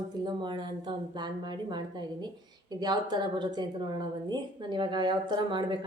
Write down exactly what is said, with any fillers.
Film ಮಾಡೋಣ ಅಂತ ಒಂದು ಪ್ಲ್ಯಾನ್ ಮಾಡಿ ಮಾಡ್ತಾಯಿದ್ದೀನಿ. ಇದು ಯಾವ ಥರ ಬರುತ್ತೆ ಅಂತ ನೋಡೋಣ ಬನ್ನಿ. ನಾನು ಇವಾಗ ಯಾವ ಥರ ಮಾಡಬೇಕು